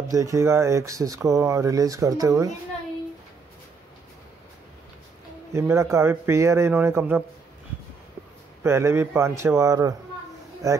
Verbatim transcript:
देखिएगा एक्स इसको रिलीज करते हुए। ये मेरा काफ़ी पेयर है, इन्होंने कम से कम पहले भी पाँच छः बार एक्स